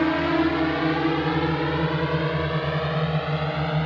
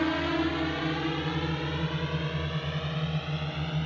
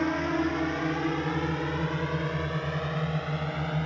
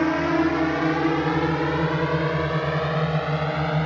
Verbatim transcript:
(no speech)